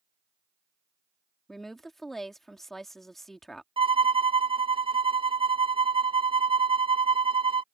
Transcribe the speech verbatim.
Remove the fillets from slices of sea trout.